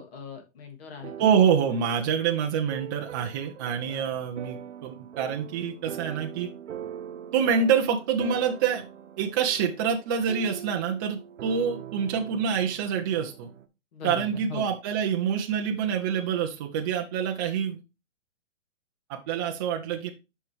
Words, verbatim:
अ, mentor आहे का हो, हो, तुमचा? हो. माझ्याकडे माझा मेंटर आहे आणि अ, मी कारण की कसं आहे ना, की तो मेंटर फक्त तुम्हाला त्या एका क्षेत्रातला जरी असला ना, तर तो तुमच्या पूर्ण आयुष्यासाठी असतो. कारण बरोबर. की तो हो. आपल्याला इमोशनली पण अवेलेबल असतो. कधी आपल्याला काही आपल्याला असं वाटलं, की